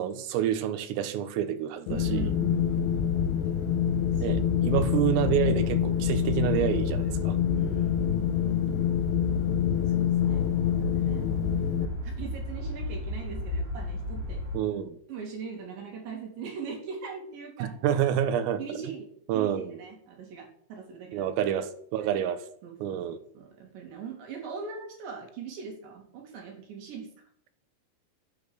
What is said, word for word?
ソリューションの引き出しも増えてくるはずだし、ね、今風な出会いで結構奇跡的な出会いじゃないですか。大切にしなきゃいけないんですけど、やっぱね、人ってうん。もう一緒にいるとなかなか大切にできないっていうか、厳しい、う厳しいんでん。ね、私がただそれだけいや、だわと。かります。わかります。そううそうそうん。そう。やっぱりね、おんやっぱ女の人は厳しいですか？奥さんやっぱ厳しいですか？